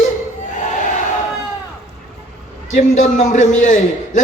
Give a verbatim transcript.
chim đơn nông rìa mi